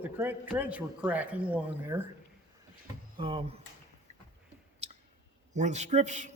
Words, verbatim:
The treads were cracking along there. Um, where the strips